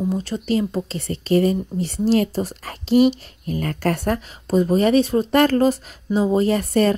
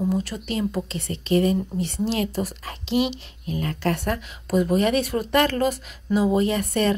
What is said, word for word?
mucho tiempo que se queden mis nietos aquí en la casa, pues voy a disfrutarlos, no voy a hacer